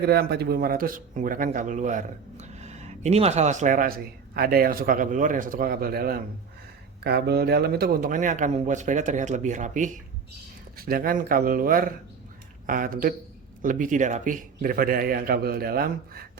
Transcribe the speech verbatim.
empat ribu lima ratus menggunakan kabel luar. Ini masalah selera sih. Ada yang suka kabel luar, yang suka kabel dalam. Kabel dalam itu keuntungannya akan membuat sepeda terlihat lebih rapih, sedangkan kabel luar uh, tentu lebih tidak rapih daripada yang kabel dalam,